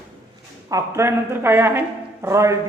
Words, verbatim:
अकरा नंतर काय आहे रॉयल्टी.